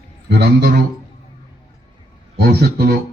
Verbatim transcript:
మీరందరూ భవిష్యత్తులో